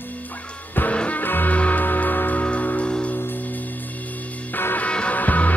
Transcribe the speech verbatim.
(no speech)